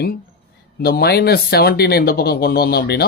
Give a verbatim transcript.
இந்த minus seventeen இந்த பக்கம் கொண்டு வந்தோம் அப்படின்னா